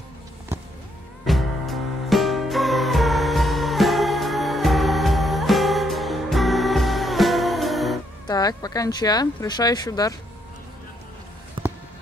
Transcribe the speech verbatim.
Так, пока ничья. Решающий удар.